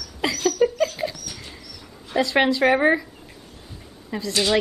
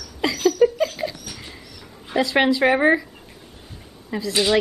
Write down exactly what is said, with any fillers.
Best friends forever? Emphasis like